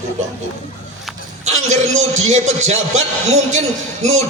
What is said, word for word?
Angger nudinge pejabat mungkin nud